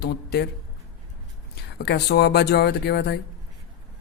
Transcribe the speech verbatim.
તોતેર. ઓકે, સો આ બાજુ આવે તો કેવા થાય?